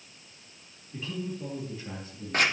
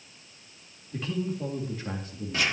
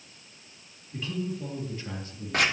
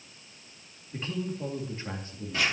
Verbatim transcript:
The king followed the tracks of the man,